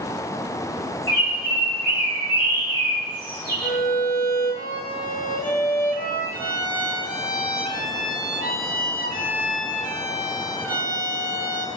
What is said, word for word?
(no speech)